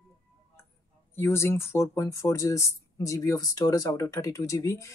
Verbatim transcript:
using four point four zero G B of storage out of thirty-two G B.